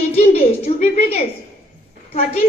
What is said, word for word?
eighteen days. two people guess. thirteen